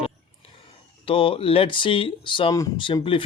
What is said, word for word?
So let's see some simplification.